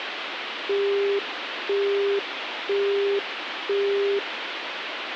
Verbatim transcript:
(no speech)